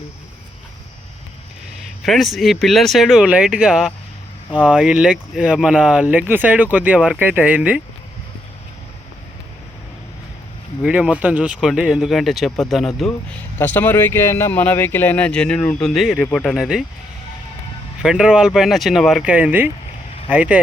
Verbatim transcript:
Friends ఈ pillar side లైట్గా ఈ లెగ్ మన లెగ్ సైడు కొద్దిగా వర్క్ అయితే అయింది. వీడియో మొత్తం చూసుకోండి, ఎందుకంటే చెప్పొద్దు అనొద్దు. కస్టమర్ వెహికల్ అయినా మన వెహికల్ అయినా జెన్యూన్ ఉంటుంది రిపోర్ట్ అనేది. ఫెండర్ వాల్ పైన చిన్న వర్క్ అయింది అయితే